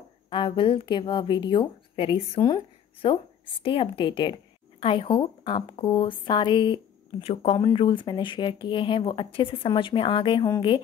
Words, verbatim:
I will give a video very soon, so stay updated. I hope आपको सारे जो common rules मैंने share किए हैं वो अच्छे से समझ में आ गए होंगे